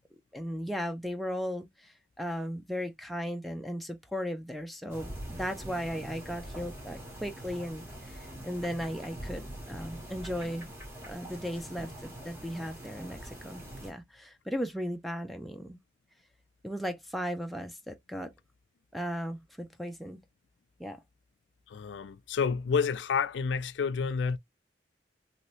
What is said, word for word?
and yeah, they were all um, very kind and, and supportive there. So that's why I, I got healed uh, quickly, and and then I, I could um, enjoy uh, the days left that, that we had there in Mexico. Yeah, but it was really bad. I mean, it was like five of us that got uh, food poisoned. Yeah. Um, so was it hot in Mexico during that?